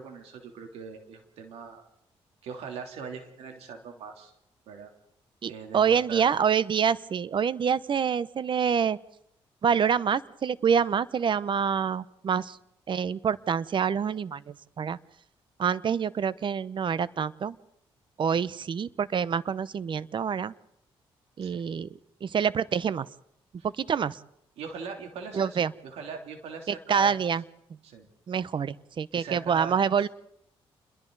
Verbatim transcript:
con eso, yo creo que es un tema que ojalá se vaya generalizando más, ¿verdad? Y Eh, hoy en día, demostrar. hoy en día sí, hoy en día se, se le valora más, se le cuida más, se le da más, más eh, importancia a los animales, ¿verdad? Antes yo creo que no era tanto, hoy sí, porque hay más conocimiento, ¿verdad? Sí. Y, y se le protege más, un poquito más, Y ojalá, y ojalá sea yo así, veo, y ojalá, y ojalá que sea cada cada vez, día sí, mejore, ¿sí? que Que, sea que cada podamos vez, evolucionar